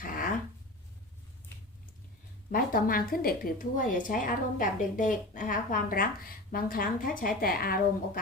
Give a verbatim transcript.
คะใบต่อมาขึ้นเด็กถือถ้วยอย่าใช้อารมณ์แบบเด็กๆนะคะความรักบางครั้งถ้าใช้แต่อารมณ์โอกาส